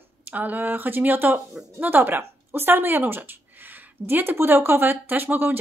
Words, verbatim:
Ale chodzi mi o to, no dobra, ustalmy jedną rzecz. Diety pudełkowe też mogą